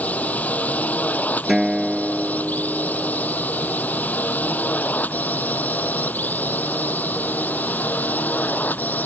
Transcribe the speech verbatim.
(no speech)